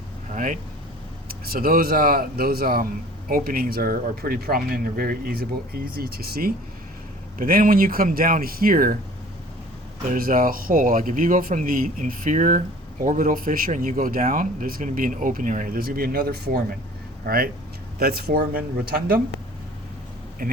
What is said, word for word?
All right. So those uh, those um, openings are, are pretty prominent and they're very easy easy to see. But then when you come down here, there's a hole. Like if you go from the inferior orbital fissure and you go down, there's going to be an opening right here. There's going to be another foramen. All right. That's foramen rotundum.